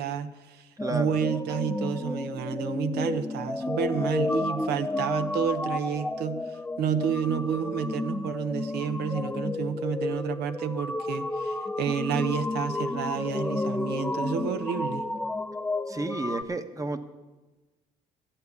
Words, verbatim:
Claro. vueltas y todo eso, me dio ganas de vomitar, yo estaba súper mal y faltaba todo el trayecto, no, tuvi- no pudimos meternos por donde siempre, sino que nos tuvimos que meter en otra parte porque eh, la vía estaba cerrada, había deslizamiento, eso fue horrible. Sí, es que como